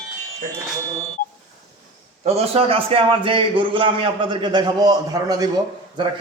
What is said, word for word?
তো দর্শক, আজকে আমার যে গরুগুলো আমি আপনাদেরকে দেখাবো, ধারণা দিব, যারা